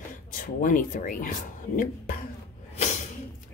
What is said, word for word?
twenty-three. Nope.